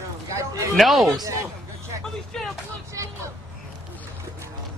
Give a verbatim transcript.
No.